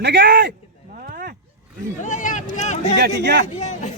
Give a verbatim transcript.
Nagay! Tiga, tiga.